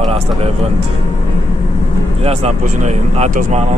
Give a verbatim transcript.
Ora asta de vânt. De asta am pus și noi în Atos, m-am